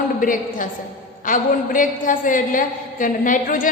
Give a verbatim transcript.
Bond break થશે. આ bond break થશે એટલે કે નાઇટ્રોજન